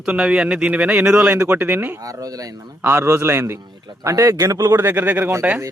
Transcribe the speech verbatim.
అన్ని దీనివేనా? ఎన్ని రోజులు అయింది కొట్టి దీన్ని? ఆరు రోజులు అయింది. ఆరు రోజులు అయింది. అంటే గెనుపులు కూడా దగ్గర దగ్గరగా ఉంటాయా?